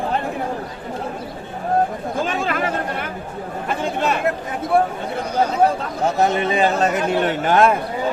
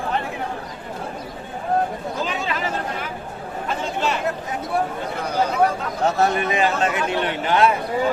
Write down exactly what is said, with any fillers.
টাকা নিলে আল্লাহকে নিলই না।